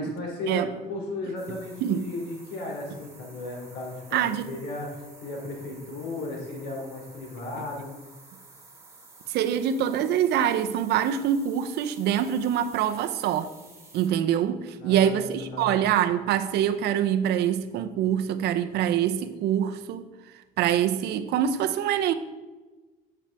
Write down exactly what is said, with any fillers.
Mas você é composto exatamente de, de que área, assim, no caso de ah, de... Seria, seria a prefeitura, seria algo mais privado? Seria de todas as áreas, são vários concursos dentro de uma prova só, entendeu? E aí você escolhe, ah, eu passei, eu quero ir para esse concurso, eu quero ir para esse curso, para esse, como se fosse um Enem.